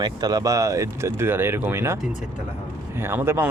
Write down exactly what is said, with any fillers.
একতলা বা দুতলা এরকমই না, তিন চারতলা। হ্যাঁ, আমাদের